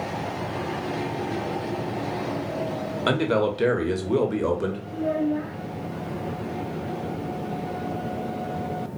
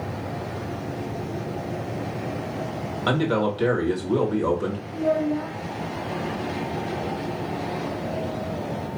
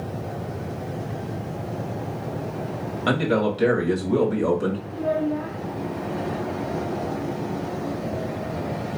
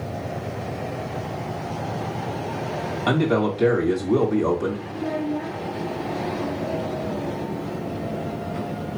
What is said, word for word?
Undeveloped areas will be opened.